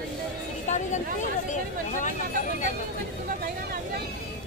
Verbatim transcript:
श्रीकारी जनती